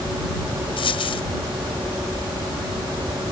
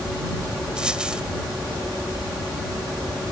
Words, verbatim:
(no speech)